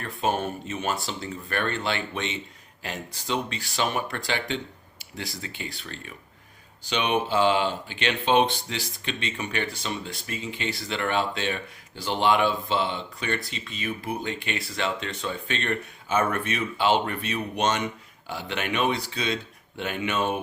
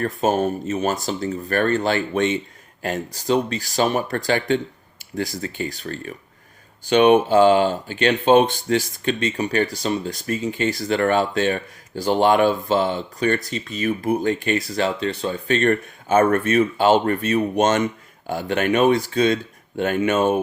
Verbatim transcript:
your phone, you want something very lightweight and still be somewhat protected, this is the case for you. So uh, again, folks, this could be compared to some of the speaking cases that are out there. There's a lot of uh, clear T P U bootleg cases out there, so I figured I reviewed, I'll review one uh, that I know is good, that I know